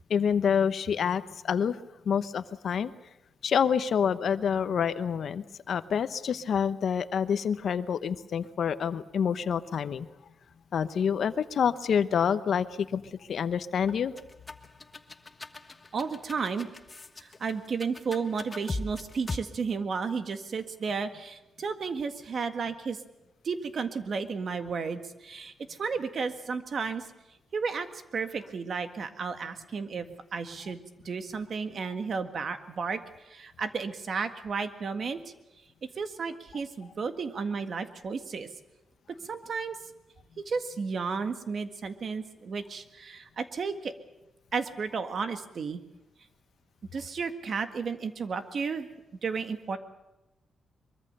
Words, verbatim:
Even though she acts aloof most of the time, she always shows up at the right moments. Uh, pets just have that, uh, this incredible instinct for um, emotional timing. Uh, do you ever talk to your dog like he completely understands you? All the time. I've given full motivational speeches to him while he just sits there, tilting his head like he's deeply contemplating my words. It's funny because sometimes he reacts perfectly, like uh, I'll ask him if I should do something and he'll bar- bark at the exact right moment. It feels like he's voting on my life choices. But sometimes he just yawns mid sentence, which I take as brutal honesty. Does your cat even interrupt you during important?